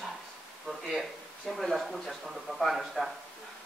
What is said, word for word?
Porque siempre la escuchas cuando papá no está.